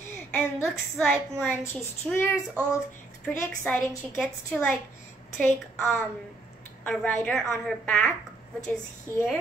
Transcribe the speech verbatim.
And looks like when she's two years old, it's pretty exciting. She gets to like take um, a rider on her back, which is here.